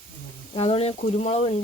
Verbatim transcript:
അതുകൊണ്ട് ഞാൻ കുരുമുളക്